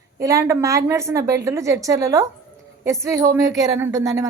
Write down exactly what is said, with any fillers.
ఇలాంటి మ్యాగ్నెట్స్ ఉన్న బెల్టులు జడ్చర్లలో ఎస్వి హోమియో కేర్ అని ఉంటుందండి.